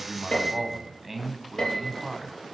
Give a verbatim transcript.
Through my walk of anger with me heart.